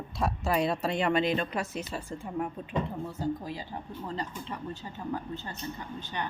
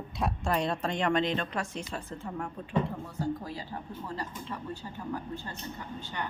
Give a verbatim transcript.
ไตรรัตนยามณีโลกคลาสสิสสุธรรมพุทโธธัมโมสังโฆยะถาพุทโมนะพุทธบูชาธรรมบูชาสังฆบูชา